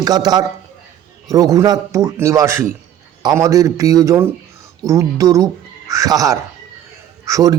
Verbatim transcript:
কলকাতার রঘুনাথপুর নিবাসী আমাদের প্রিয়জন রুদ্ররূপ সাহার স্বর্গীয়